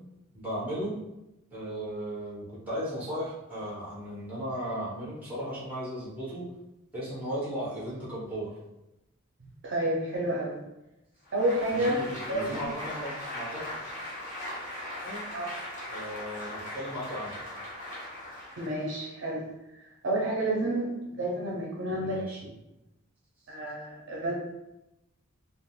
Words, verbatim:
بعمله. آه كنت عايز نصايح آه عن ان انا اعمله بصراحة، عشان عايز اظبطه بحيث ان هو يطلع ايفنت جبار. طيب حلو قوي. اول حاجه ممكن لازم نسمع منك لو تسمع تحت. آه نتكلم معاك عنه. ماشي حلو. اول حاجه لازم دايما لما يكون عندك ماشي. ايفنت